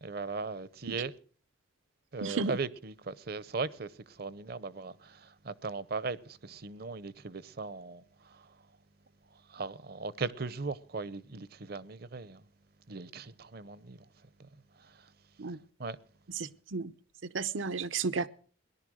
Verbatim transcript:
Et voilà, tu y es euh, avec lui, quoi. C'est c'est vrai que c'est c'est extraordinaire d'avoir un, un talent pareil, parce que sinon, il écrivait ça en, en, en quelques jours, quoi. Il, il écrivait à Maigret, hein. Il a écrit énormément de livres, en fait. Ouais. Ouais. C'est fascinant. C'est fascinant, les gens qui sont capables